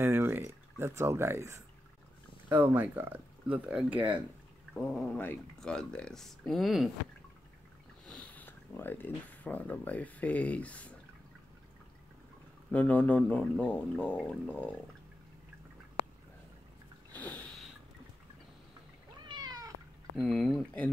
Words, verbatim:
Anyway, that's all, guys. Oh my god. Look again. Oh my goodness. Mm. Right in front of my face. No, no, no, no, no, no, no. Mm. And